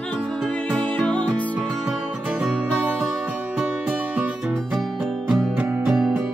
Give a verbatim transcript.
(no speech)